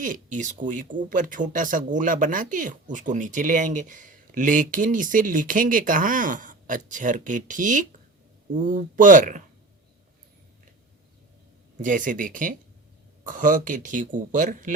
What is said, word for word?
इसको एक ऊपर छोटा सा गोला बना के उसको नीचे ले आएंगे, लेकिन इसे लिखेंगे कहाँ? अक्षर के ठीक ऊपर। जैसे देखें ख के ठीक ऊपर